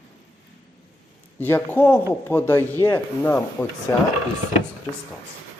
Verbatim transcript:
якого подає нам Отця Ісус Христос.